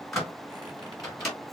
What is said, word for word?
(no speech)